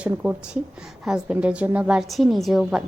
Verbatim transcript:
করছি, হাজব্যান্ডের জন্য বাড়ছি, নিজেও